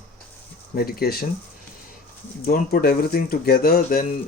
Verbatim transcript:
medication. Don't put everything together, then